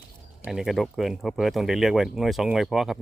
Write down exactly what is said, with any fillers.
อันนี้กระดกเกินเพอเพอต้องได้เรียกไว้หน่วยสองหน่วยพอครับ